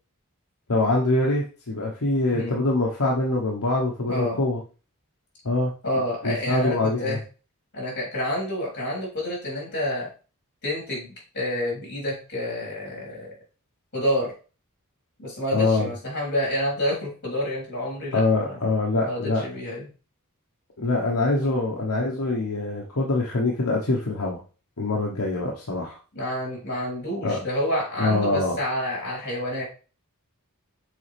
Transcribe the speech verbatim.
لو عنده يا ريت يبقى في مم. تبادل منفعة بيننا وبين بعض وتبادل اه قوة. اه. اه يعني نساعدوا انا كنت بعضينا. انا كان كان عنده كان عنده قدرة ان انت تنتج آه، بايدك آه، خضار، بس ما قدرتش اه استحمل بيها، يعني افضل اكل خضار يعني طول عمري، لا اه ما اه ما لا قدرتش لا بيها دي. لا انا عايزه انا عايزه ي- قدر يخليني كده اطير في الهواء المرة الجاية بقى بصراحة. ما, عن- ما عندوش، اه ده هو عنده بس اه على على حيوانات.